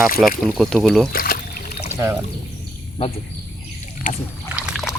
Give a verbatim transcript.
শাপলা ফুল কতগুলো আছে।